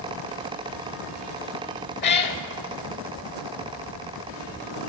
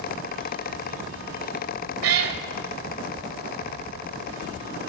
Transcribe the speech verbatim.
(no speech)